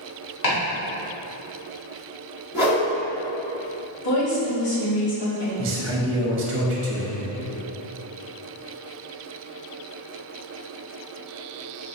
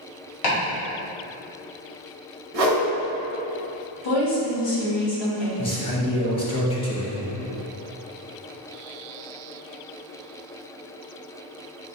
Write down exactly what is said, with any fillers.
Voice in the series of A. Mister Andy was tortured to